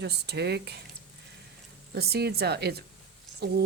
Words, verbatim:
Just take the seeds out. It's